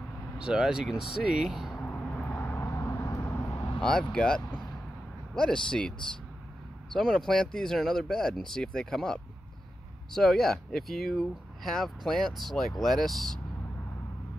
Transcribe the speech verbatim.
So as you can see, I've got lettuce seeds. So I'm going to plant these in another bed and see if they come up. So yeah, if you have plants like lettuce